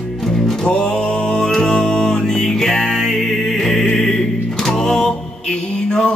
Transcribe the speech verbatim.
ほろ苦い恋の